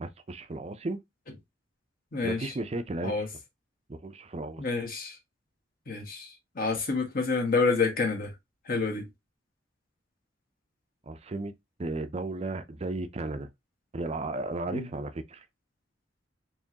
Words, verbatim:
عايز تخش في العواصم؟ مفيش ماشي. مشاكل يا باشا، عاص نخش في العواصم. ماشي. ماشي، عاصمة مثلا دولة زي كندا، حلوة دي. عاصمة دولة زي كندا، هي الع... أنا عارفها على فكرة.